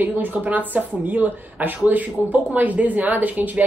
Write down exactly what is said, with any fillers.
período onde o campeonato se afunila, as coisas ficam um pouco mais desenhadas, que a gente vê